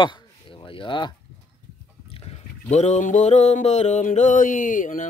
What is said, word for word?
Borom borom borom doi.